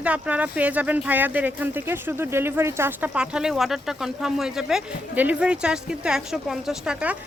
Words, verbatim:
আপনারা পেয়ে যাবেন ভাইয়াদের এখান থেকে। শুধু ডেলিভারি চার্জটা পাঠালে অর্ডারটা কনফার্ম হয়ে যাবে। ডেলিভারি চার্জ কিন্তু একশো পঞ্চাশ টাকা।